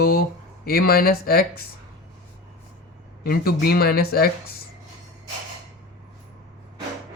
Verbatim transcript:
तो ए minus x into B minus x